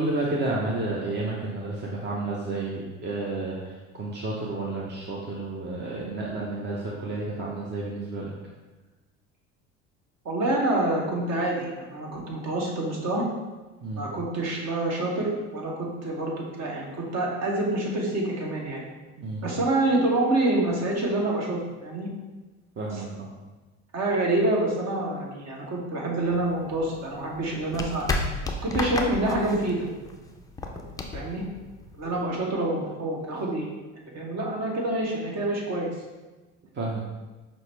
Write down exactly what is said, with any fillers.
قُل لي بقى كده أعمال أيامك في المدرسة كانت عاملة إزاي؟ آآ كنت شاطر والّا مش شاطر؟ والنقلة من المدرسة للكلية دي كانت عاملة إزاي بالنسبة لك؟ والله انا كنت عادي، يعني انا كنت متوسط المستوى. ما إمم، كنتش لا شاطر ولا كنت برضو لا، يعني كنت ازيد من شاطر سيكا كمان يعني. إمم، بس انا يعني طول عمري ما سعيتش ان انا ابقى شاطر يعني. فاهمك آه. حاجه غريبه، بس انا يعني انا كنت بحب ان انا ابقى متوسط. انا ما بحبش ان انا اسعى، ما كنتش شايف ان ده حاجه مفيده. فاهمني؟ ان انا ابقى شاطر وابقى متفوق اخد ايه يعني؟ فاهم؟ لا انا كده ماشي، انا كده ماشي كويس. فاهمك.